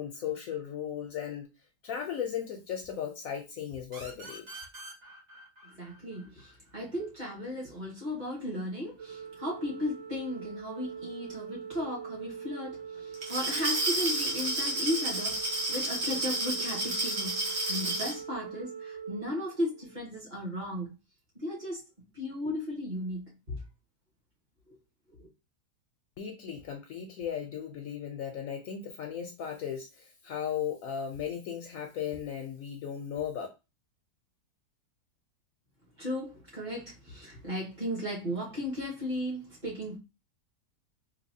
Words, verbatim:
social rules, and travel isn't just about sightseeing, is what I believe. Exactly. I think travel is also about learning how people think and how we eat, how we talk, how we flirt, or accidentally insult each other with a ketchup with cappuccino. And the best part is, none of these differences are wrong. They are just beautifully unique. Completely, completely, I do believe in that. And I think the funniest part is how uh, many things happen and we don't know about. True, correct. Like things like walking carefully, speaking